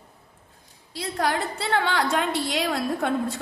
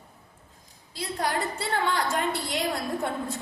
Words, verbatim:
இதுக்கு அடுத்து நம்ம அட்ஜாயிண்ட் ஏ வந்து கண்டுபிடிச்சோம்.